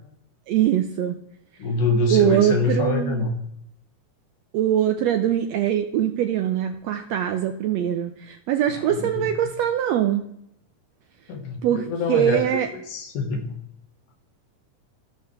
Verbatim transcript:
Isso. O do, do seu aí você não me falou ainda não. O outro é, do, é o Imperiano, é a quarta asa, o primeiro. Mas eu acho que você não vai gostar, não. Porque...